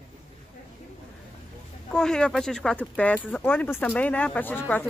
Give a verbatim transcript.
Correio a partir de quatro peças, ônibus também, né? A partir de quatro